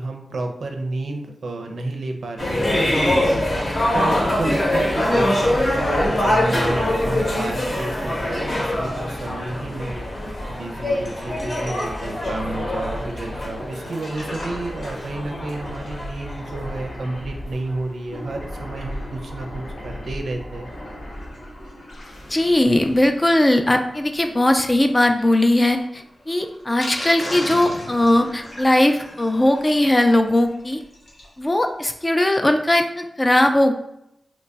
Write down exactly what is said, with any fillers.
हम प्रॉपर नींद अ, नहीं ले पा रहे हैं। इसकी वजह से भी अ, कहीं न कहीं हमारी नींद जो है कंप्लीट नहीं हो रही है। हर समय हम कुछ ना कुछ करते ही रहते हैं। जी, बिल्कुल, आपने देखिए बहुत सही बात बोली है कि आजकल की जो अ, लाइफ़ हो गई है लोगों की, वो शेड्यूल उनका इतना ख़राब हो